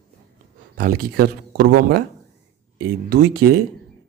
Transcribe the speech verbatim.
তাহলে কী করবো আমরা, এই দুইকে